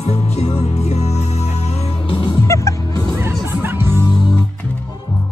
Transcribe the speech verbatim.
(no speech)